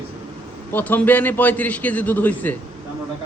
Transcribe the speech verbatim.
প্রথম বিয়ানে পঁয়ত্রিশ কেজি দুধ হয়েছে।